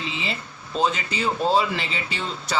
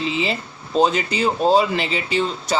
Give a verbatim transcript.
लिए पॉजिटिव और नेगेटिव